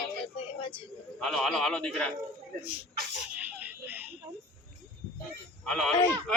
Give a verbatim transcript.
હાલો હાલો હાલો દીકરા હાલો હાલો